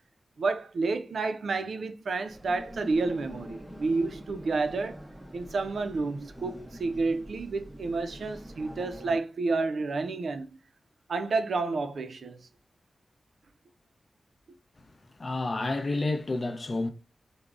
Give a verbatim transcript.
But late night Maggie with friends, that's a real memory. We used to gather in someone's rooms, cook secretly with immersion heaters like we are running an underground operations. Ah, I relate to that so